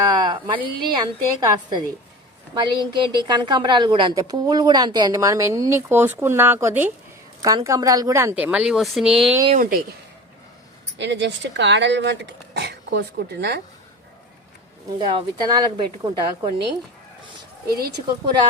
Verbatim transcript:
మళ్ళీ అంతే కాస్తుంది. మళ్ళీ ఇంకేంటి కనకాంబరాలు కూడా అంతే, పువ్వులు కూడా అంతే అండి. మనం ఎన్ని కోసుకున్నా కొద్ది కనకాంబరాలు కూడా అంతే మళ్ళీ వస్తూనే ఉంటాయి. నేను జస్ట్ కాడలు మట్టుకు కోసుకుంటున్నా, ఇంకా విత్తనాలకు పెట్టుకుంటా కొన్ని. ఇది చుక్కకూర